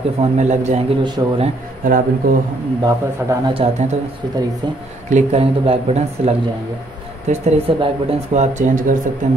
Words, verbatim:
आपके फ़ोन में लग जाएंगे जो शो हो रहे हैं। अगर आप इनको वापस हटाना चाहते हैं तो इस तरीके से क्लिक करेंगे तो बैक बटन्स लग जाएंगे। तो इस तरीके से बैक बटन्स को आप चेंज कर सकते हैं।